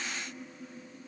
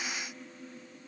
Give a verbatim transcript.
(no speech)